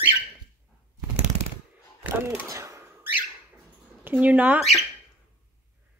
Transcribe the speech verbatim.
Um, can you not?